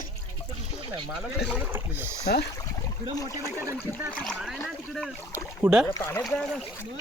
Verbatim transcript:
कुठं